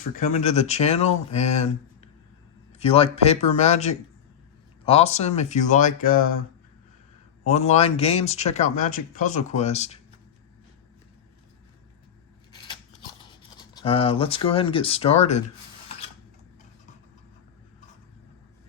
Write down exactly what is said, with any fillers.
for coming to the channel. And if you like paper magic, awesome. If you like uh, online games, check out Magic Puzzle Quest. Uh, let's go ahead and get started.